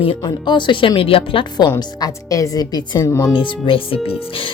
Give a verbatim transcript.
me on all social media platforms at Ezebitin Mommy's Recipes.